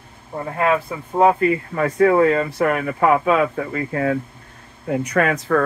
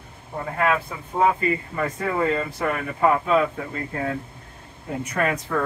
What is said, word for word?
want to have some fluffy mycelium starting to pop up that we can then transfer